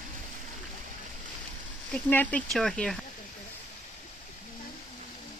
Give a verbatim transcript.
Take me a picture here.